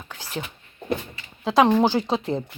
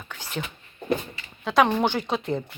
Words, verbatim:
Так, все. Та там можуть коти.